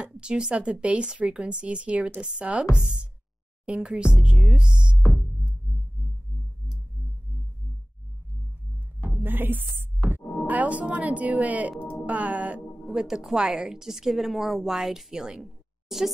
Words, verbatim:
juice up the bass frequencies here with the subs. Increase the juice. Nice. I also want to do it uh, with the choir. Just give it a more wide feeling.